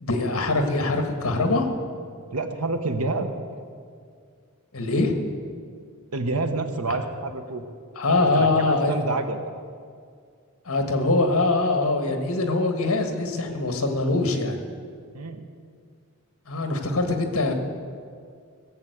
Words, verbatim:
دي احرك ايه؟ احرك الكهرباء؟ لا، تحرك الجهاز. الايه؟ الجهاز نفسه لو عايز تحركه اه تركبه اه ستاند اه عجل. اه طب هو اه اه اه يعني اذا هو جهاز لسه احنا ما وصلنالوش يعني. مم. اه انا افتكرتك انت